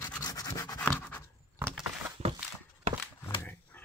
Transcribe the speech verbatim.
All right.